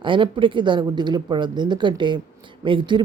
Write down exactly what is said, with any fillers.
అయినప్పటికీ దానికి దిగులు పడద్దు, ఎందుకంటే మీకు తిరిగి